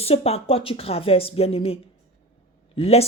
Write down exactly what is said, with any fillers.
ce par quoi tu traverses, bien-aimé. Laisse